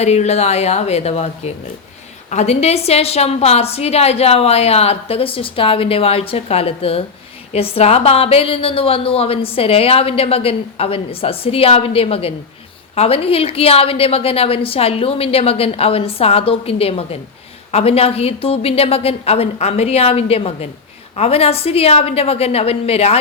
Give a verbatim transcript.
വരെയുള്ളതായ വേദവാക്യങ്ങൾ. അതിൻ്റെ ശേഷം പാർസി രാജാവായ അർത്തകശിഷ്ടാവിൻ്റെ വാഴ്ചക്കാലത്ത് എസ്രാ ബാബേലിൽ നിന്ന് വന്നു. അവൻ സെരായാവിൻ്റെ മകൻ, അവൻ സസരിയാവിൻ്റെ മകൻ, അവൻ ഹിൽക്കിയാവിൻ്റെ മകൻ, അവൻ ശല്ലൂമിൻ്റെ മകൻ, അവൻ സാദോക്കിൻ്റെ മകൻ, അവൻ അഹീത്തൂബിൻ്റെ മകൻ, അവൻ അമര്യാവിൻ്റെ മകൻ, അവൻ അസിരിയാവിൻ്റെ മകൻ, അവൻ മെരാ